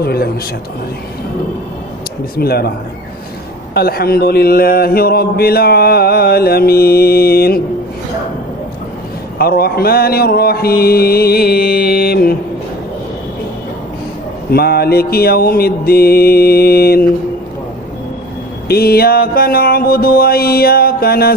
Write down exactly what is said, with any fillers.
बिस्मिल्लाहिर्रहमानिर्रहीम अल्हम्दुलिल्लाहि रब्बिल आलमीन अर्रहमानिर्रहीम मालिकि यौमिद्दीन इय्याका नअबुदु व इय्याका